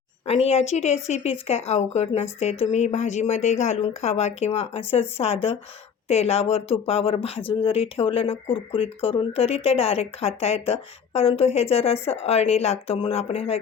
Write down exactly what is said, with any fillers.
आणि याची रेसिपीच काय अवघड नसते. तुम्ही भाजीमध्ये घालून खावा किंवा असंच साधं तेलावर, तुपावर भाजून जरी ठेवलं ना कुरकुरीत करून, तरी ते डायरेक्ट खाता येतं. परंतु हे जरासं अळणी लागतं म्हणून आपण ह्याला